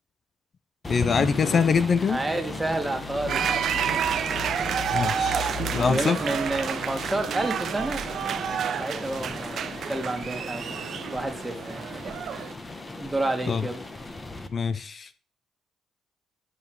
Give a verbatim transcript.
ايه ده عادي كده، سهلة جدا كده. عادي سهلة خالص. ماشي واحد بيقولك صفر. من من خمستاشر ألف سنة ساعتها بقى الكلب عندها حاجة. واحد صفر. الدور عليك طب يلا. ماشي.